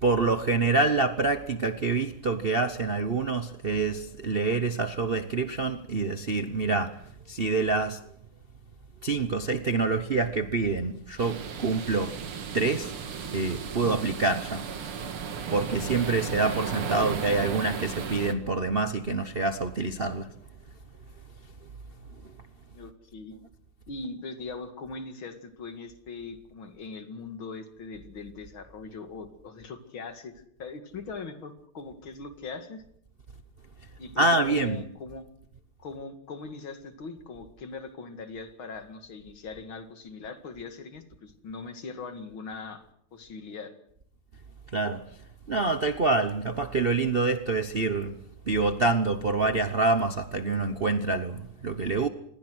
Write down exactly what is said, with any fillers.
por lo general la práctica que he visto que hacen algunos es leer esa job description y decir, mira, si de las cinco o seis tecnologías que piden yo cumplo tres, eh, puedo aplicar ya. Porque siempre se da por sentado que hay algunas que se piden por demás y que no llegas a utilizarlas. Y pues digamos, ¿cómo iniciaste tú en este, como en el mundo este del, del desarrollo o, o de lo que haces? O sea, explícame mejor como qué es lo que haces. Y pues, ah, bien. Cómo, cómo, ¿Cómo iniciaste tú y como, qué me recomendarías para, no sé, iniciar en algo similar? Podría ser en esto, pues no me cierro a ninguna posibilidad. Claro. No, tal cual. Capaz que lo lindo de esto es ir pivotando por varias ramas hasta que uno encuentra lo, lo que le gusta.